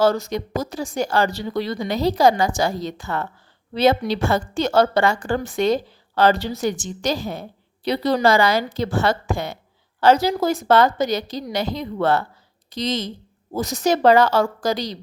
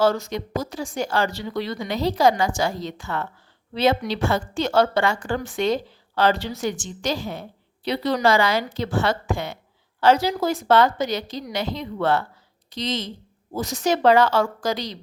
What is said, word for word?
और उसके पुत्र से अर्जुन को युद्ध नहीं करना चाहिए था। वे अपनी भक्ति और पराक्रम से अर्जुन से जीते हैं क्योंकि वो नारायण के भक्त हैं। अर्जुन को इस बात पर यकीन नहीं हुआ कि उससे बड़ा और करीब